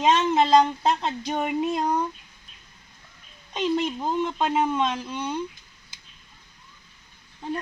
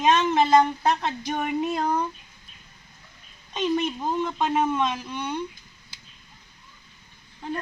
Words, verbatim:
Yang nalangta ka journey, oh. Ay, may bunga pa naman, hmm?